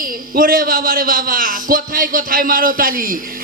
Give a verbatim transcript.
ওরে বাবা রে বাবা, কোথায় কোথায় মারো তালি।